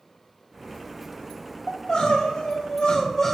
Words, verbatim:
(no speech)